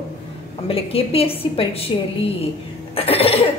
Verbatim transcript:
ಆಮೇಲೆ K P S C ಪರೀಕ್ಷೆಯಲ್ಲಿ